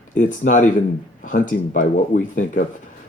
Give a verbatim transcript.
it's not even hunting by what we think of